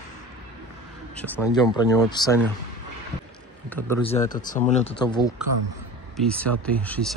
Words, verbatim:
Сейчас найдем про него описание. Это, друзья, этот самолет, это Вулкан пятидесятый шестьдесят.